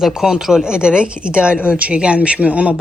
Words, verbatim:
da kontrol ederek ideal ölçüye gelmiş mi ona